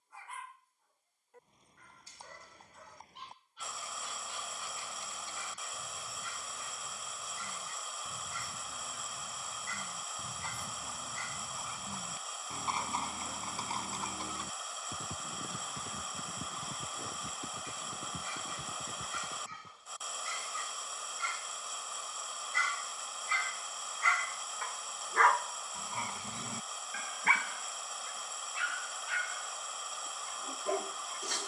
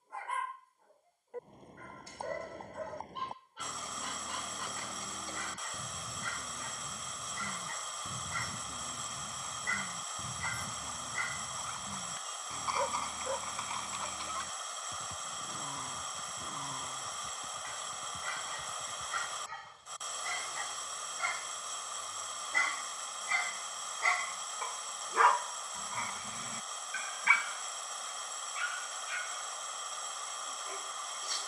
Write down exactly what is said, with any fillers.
(no speech)